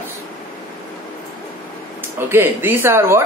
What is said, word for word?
Okay, these are what